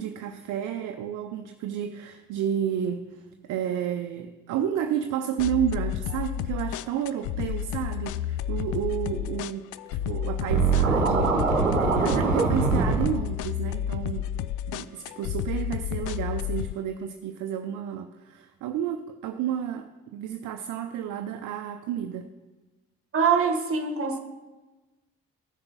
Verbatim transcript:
de café ou algum tipo de... de é, algum lugar que a gente possa comer um brunch, sabe? Porque eu acho tão europeu, sabe? O, o, o, a paisagem, até porque foi inspirado em Londres, né? Então, tipo, super vai ser legal se a gente poder conseguir fazer alguma, alguma, alguma visitação atrelada à comida. Ai, sim, com